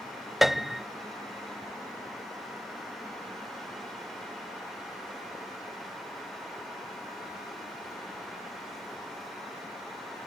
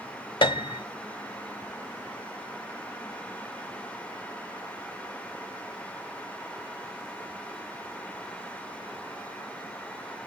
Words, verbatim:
(no speech)